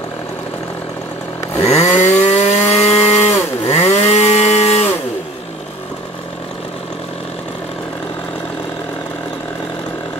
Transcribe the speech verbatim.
(no speech)